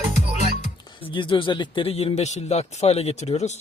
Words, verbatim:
Gizli özellikleri yirmi beş ilde aktif hale getiriyoruz.